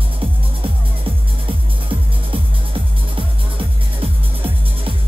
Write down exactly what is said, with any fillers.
(no speech)